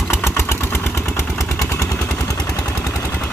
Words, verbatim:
(no speech)